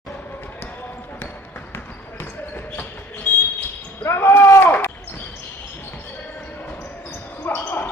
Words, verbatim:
¡Bravo!